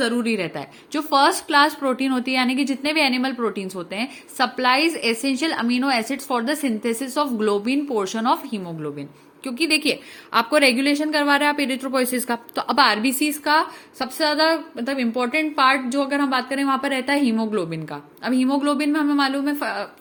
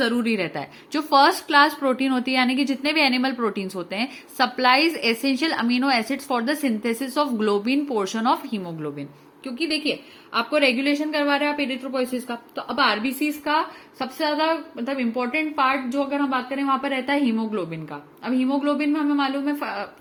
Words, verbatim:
जरूरी रहता है। जो फर्स्ट क्लास प्रोटीन होती है यानी कि जितने भी एनिमल प्रोटीन्स होते हैं, supplies essential amino acids for the synthesis of globin portion of haemoglobin. क्योंकि देखिए आपको रेगुलेशन करवा रहे हैं आप एरिथ्रोपोइसिस का, तो अब आरबीसीज का सबसे ज्यादा मतलब इंपॉर्टेंट पार्ट जो अगर हम बात करें वहां पर रहता है हीमोग्लोबिन का। अब हीमोग्लोबिन में हमें मालूम है